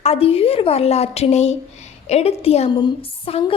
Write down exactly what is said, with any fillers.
அதியுயர் வரலாற்றினை எடுத்தியாமும் சங்க